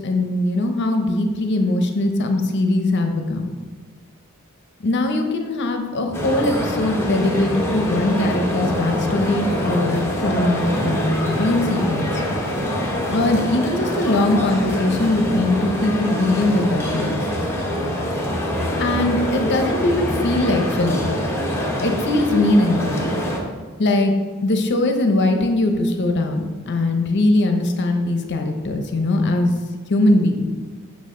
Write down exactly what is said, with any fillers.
And you know how deeply emotional some series have become. Now you can have a whole episode dedicated to one character's backstory uh, from one sequence, or even just a long conversation between two people dealing with that character. And it doesn't even feel like filler. It feels meaningful. Like the show is inviting you to slow down and really understand these characters, you know, as human beings.